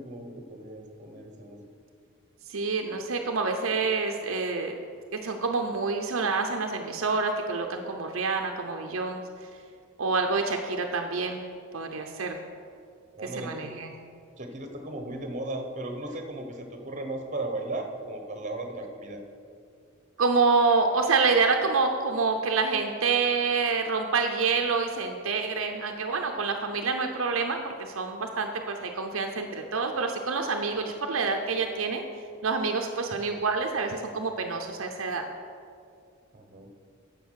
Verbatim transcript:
¿Cómo te podría responder esa música? Sí, no sé, como a veces eh, que son como muy sonadas en las emisoras, que colocan como Rihanna, como Beyoncé, o algo de Shakira también, podría ser que se Ándale, maneje. Shakira está como muy de moda, pero no sé, como que se te ocurre más para bailar o como para la hora de la comida. Como, o sea, la idea era como, como que la gente rompa el hielo y se integre, aunque bueno, con la familia no hay problema porque son bastante, pues hay confianza entre todos, pero sí con los amigos, yo por la edad que ella tiene, los amigos pues son iguales, a veces son como penosos a esa edad. Ajá.